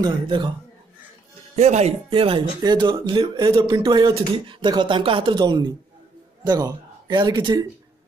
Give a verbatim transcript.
देख ए भाई ए भाई ए जो ए जो पिंटू भाई अच्छी देख तांका हाथ जौनी देख यार किसी